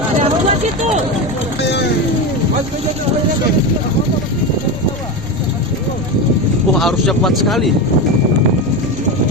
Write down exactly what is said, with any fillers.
Ada apa situ? Wah, arusnya kuat sekali.